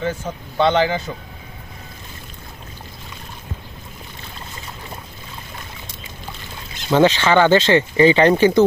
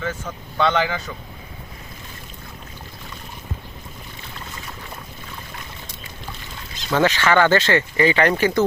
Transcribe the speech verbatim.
বালাইনাশক। মানে সারা দেশে এই টাইম কিন্তু